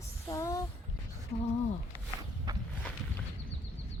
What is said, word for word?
써. 어.